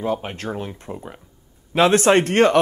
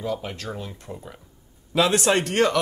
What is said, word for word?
about my journaling program. Now, this idea of